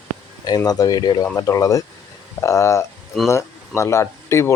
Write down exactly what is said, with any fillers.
ഇന്നത്തെ വീഡിയോയിൽ വന്നിട്ടുള്ളത്. ഇന്ന് നല്ല അടിപൊളി